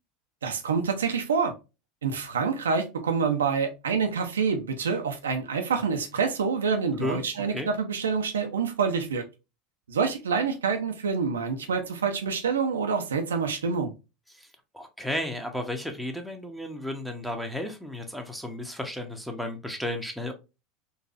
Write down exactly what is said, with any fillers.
Das kommt tatsächlich vor. In Frankreich bekommt man bei einen Kaffee bitte oft einen einfachen Espresso, während in Äh, Deutschen eine okay. knappe Bestellung schnell unfreundlich wirkt. Solche Kleinigkeiten führen manchmal zu falschen Bestellungen oder auch seltsamer Stimmung. Okay, aber welche Redewendungen würden denn dabei helfen, jetzt einfach so Missverständnisse beim Bestellen schnell